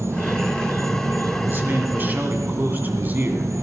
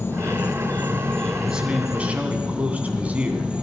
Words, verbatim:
This man was shouting close to his ear.